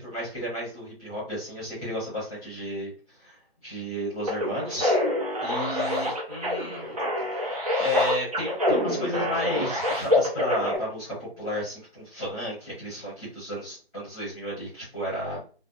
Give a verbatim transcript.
por mais que ele é mais do hip hop, assim, eu sei que ele gosta bastante de, de Los Hermanos. E é, tem, tem umas coisas mais puxadas pra, pra música popular, assim, tipo um funk, aqueles funk dos anos, anos dois mil ali, que tipo, era